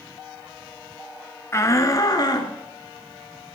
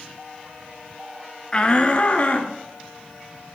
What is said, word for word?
Ah!